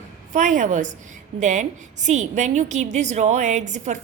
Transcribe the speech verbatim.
five hours. Then see, when you keep these raw eggs for